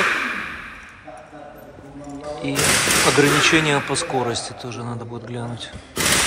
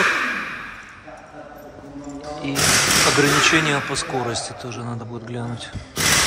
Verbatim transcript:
И ограничения по скорости тоже надо будет глянуть.